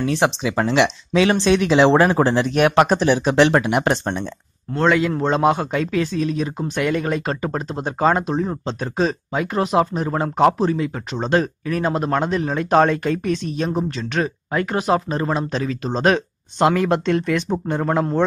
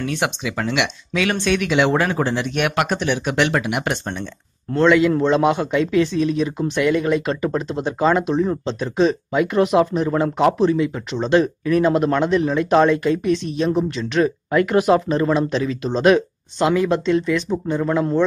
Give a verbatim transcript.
பண்ணி சப்ஸ்கிரைப் பண்ணுங்க. மேலும் செய்திகளை உடனுக்குடன் அறிய பக்கத்தில் இருக்க பெல் பட்டனை பிரஸ் பண்ணுங்க. மூளையின் மூலமாக கைபேசியில் இருக்கும் செயலிகளை கட்டுப்படுத்துவதற்கான தொழில்நுட்பத்திற்கு மைக்ரோசாப்ட் நிறுவனம் காப்புரிமை பெற்றுள்ளது. இனி நமது மனதில் நினைத்தாலே கைபேசி இயங்கும் என்று மைக்ரோசாப்ட் நிறுவனம் தெரிவித்துள்ளது. சமீபத்தில் பேஸ்புக் நிறுவனம்